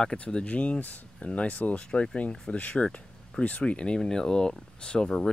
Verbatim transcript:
Pockets for the jeans and nice little striping for the shirt. Pretty sweet, and even a little silver wrist